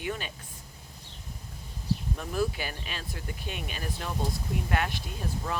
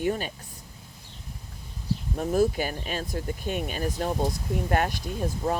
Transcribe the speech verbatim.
eunuchs. Memucan answered the king and his nobles, Queen Vashti has brought